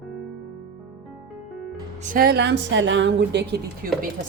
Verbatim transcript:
ሰላም ሰላም ውድ የኪድ ዩቲዩብ ቤተሰብ